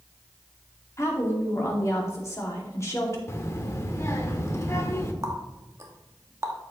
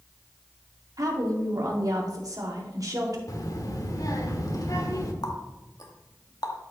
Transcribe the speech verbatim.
Happily, we were on the opposite side and sheltered.